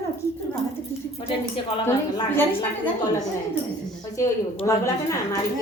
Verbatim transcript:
ওটা নিচে কলা লাগে, লাগে কলা দেয়, ওই যে ওই গোলা গোলাকে না নারী